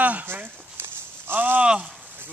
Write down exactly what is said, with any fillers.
Okay. Oh.